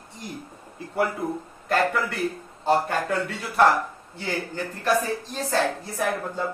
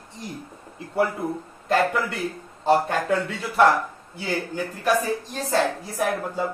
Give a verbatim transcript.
E equal to capital D, और capital D जो था ये नेत्रिका से ये साइड, ये साइड मतलब